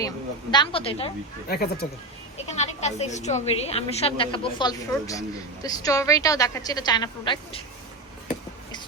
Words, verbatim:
দাম কত এটা? এক হাজার টাকা। এখানে আরেকটা আছে স্ট্রবেরি, আমরা সব দেখাবো ফল ফ্রুটস। তো স্ট্রবেরিটাও দেখাচ্ছি, এটা চায়না প্রোডাক্ট।